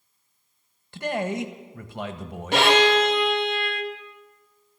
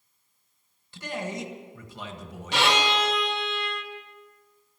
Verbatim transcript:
"Today," replied the boy.